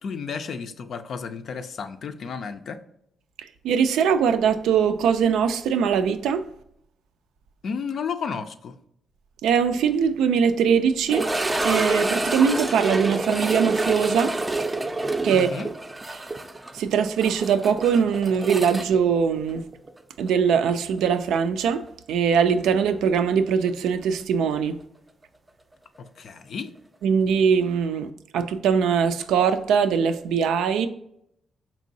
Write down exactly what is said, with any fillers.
Tu invece hai visto qualcosa di interessante ultimamente? Ieri sera ho guardato Cose Nostre, Malavita. Mm, non lo conosco. È un film del duemilatredici e praticamente parla di una famiglia mafiosa che si trasferisce da poco in un villaggio mh, del- al sud della Francia e all'interno del programma di protezione testimoni. Ok. Quindi mh, ha tutta una scorta dell'F B I